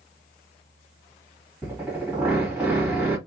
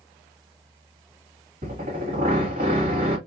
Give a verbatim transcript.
(no speech)